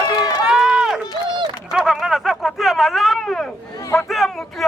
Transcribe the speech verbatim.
nzoka ngana za kote ya malamu kote ya mutu ya